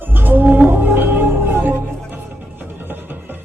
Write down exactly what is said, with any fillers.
(no speech)